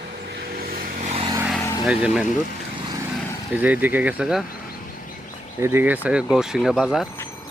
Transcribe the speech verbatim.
এই যে main road, এই যে এইদিকে গেছে গা, এইদিকে গেছে গৌরসিংহা বাজার।